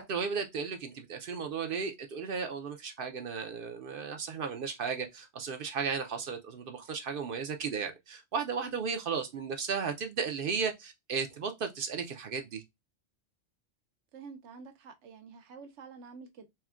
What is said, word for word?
حتى لو هي بدأت تقول لِك أنتِ بتقفّلي الموضوع ليه، تقولي لها: "لأ والله ما فيش حاجة، أنا أصل إحنا ما عملناش حاجة، أصل ما فيش حاجة هنا حصلت، أصل ما طبخناش حاجة مميزة." كده يعني. واحدة، واحدة وهي خلاص من نَفْسها هتبدأ اللي هي آآ تبطّل تسألِك الحاجات دي. فهمت، عندك حق، يعني هاحاول فعلًا أعمل كده.